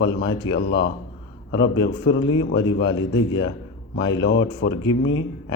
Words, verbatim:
Almighty Allah. Rabbi ighfirli wa liwalidayya. My Lord, forgive me